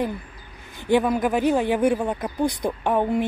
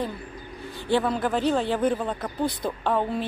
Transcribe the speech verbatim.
Я вам говорила, я вырвала капусту, а у меня